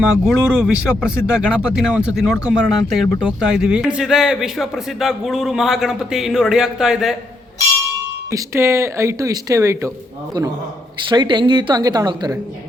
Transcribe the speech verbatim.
ಗೂಳೂರು ವಿಶ್ವ ಪ್ರಸಿದ್ಧ ಗಣಪತಿನ ಒಂದ್ಸತಿ ನೋಡ್ಕೊಂಡ್ ಬರೋಣ ಅಂತ ಹೇಳ್ಬಿಟ್ಟು ಹೋಗ್ತಾ ಇದೀವಿ. ಇದೆ ವಿಶ್ವ ಪ್ರಸಿದ್ಧ ಗೂಳೂರು ಮಹಾಗಣಪತಿ ಇನ್ನು ರೆಡಿ ಆಗ್ತಾ ಇದೆ. ಇಷ್ಟೇ ಹೈಟು ಇಷ್ಟೇ ವೆಯ್ಟು, ಸ್ಟ್ರೈಟ್ ಹೆಂಗಿತ್ತು ಹಂಗೆ ತಗೊಂಡೋಗ್ತಾರೆ.